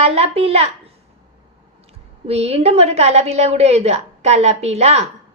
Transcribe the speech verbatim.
കലപില. വീണ്ടും ഒരു കലപില കൂടി എഴുതുക. കലപില.